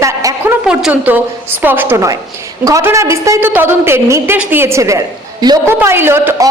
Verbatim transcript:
তা এখনো পর্যন্ত স্পষ্ট নয়। ঘটনার বিস্তারিত তদন্তের নির্দেশ দিয়েছে রেল। Loco pilot